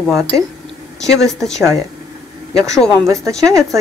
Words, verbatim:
Чи вистачає? Якщо вам вистачає, це